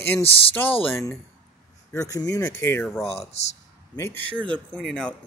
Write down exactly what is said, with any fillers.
Installing your communicator rods, make sure they're pointing out